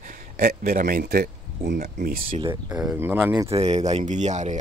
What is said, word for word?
è veramente un missile, eh, non ha niente da invidiare